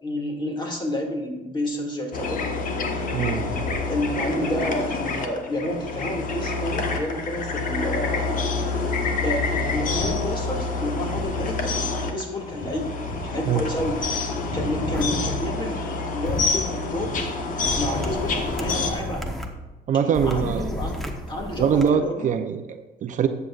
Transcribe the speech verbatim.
من من احسن لاعبي البيسرز يعتبر. مم. اللعيب ده آه، يعني هو بتتعامل في اسمه هو كان في ال- آه، يعني هو بيسرز لما هو كان في البيسبول كان لعيب لعيب مم. كويس قوي. كان كان كان بيعمل بيعمل شوط ابروتش مع البيسبول، كان بيعمل معاه. عامة يعني هو عنده عنده عنده الراجل شغف في دوت الأول. يعني الفريق